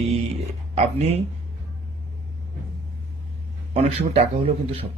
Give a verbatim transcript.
আপনি অনেক সময় টাকা হলেও কিন্তু সব